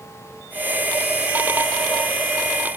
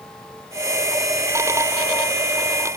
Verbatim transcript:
(no speech)